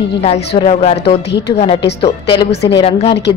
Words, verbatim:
నాగేశ్వరరావు గారితో ధీటుగా నటిస్తూ తెలుగు సినీ రంగానికి